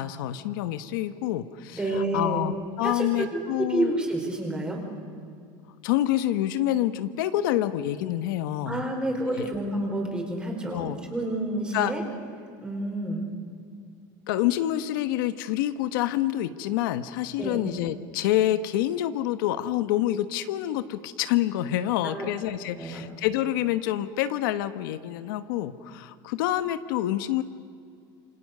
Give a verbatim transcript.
서 신경이 쓰이고 어 네. 그다음에 하시는 팁이 또 혹시 있으신가요? 저는 그래서 요즘에는 좀 빼고 달라고 얘기는 해요. 아 네. 그것도 네. 좋은 방법이긴 하죠. 그쵸. 추운 그러니까 시에 음. 그러니까 음식물 쓰레기를 줄이고자 함도 있지만 사실은 네. 이제 제 개인적으로도 아우 너무 이거 치우는 것도 귀찮은 거예요. 아 그래서 이제 그쵸. 되도록이면 좀 빼고 달라고 얘기는 하고 그다음에 또 음식물